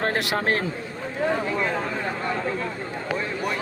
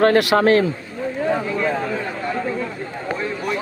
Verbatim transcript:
Shamim